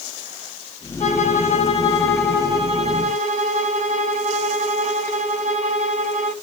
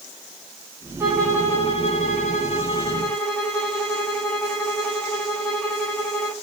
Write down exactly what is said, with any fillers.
(no speech)